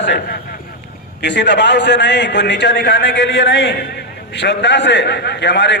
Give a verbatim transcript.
से, किसी दबाव से नहीं, कोई नीचा दिखाने के लिए नहीं, श्रद्धा से कि हमारे